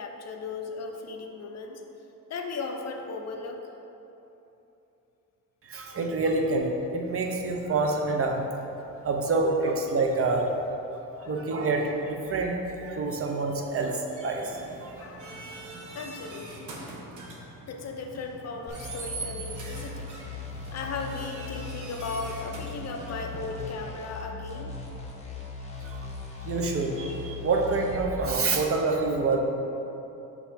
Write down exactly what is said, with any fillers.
capture those uh, fleeting moments that we often overlook. It really can. It makes you pause and uh, observe. It's like uh, looking at different through someone else's eyes. Absolutely. It's a different form of storytelling, isn't it? I have been thinking about uh, picking up my old camera again. You should. What kind of uh, photography you are